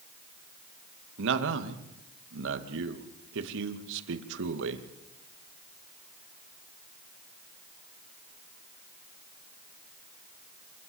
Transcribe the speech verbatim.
Not I, not you, if you speak truly.